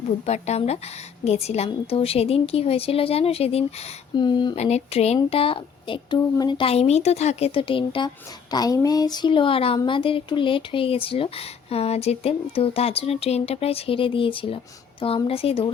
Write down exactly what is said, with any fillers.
বুধবারটা আমরা গেছিলাম। তো সেদিন কি হয়েছিল জানো, সেদিন মানে ট্রেনটা একটু মানে টাইমেই তো থাকে, তো ট্রেনটা টাইমে ছিল আর আমাদের একটু লেট হয়ে গেছিলো যেতে, তো তার জন্য ট্রেনটা প্রায় ছেড়ে দিয়েছিল। তো আমরা সেই দৌড়